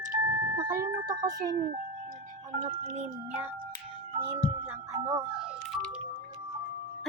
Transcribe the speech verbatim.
Nakalimutan kasi hanap name niya. Name lang ano.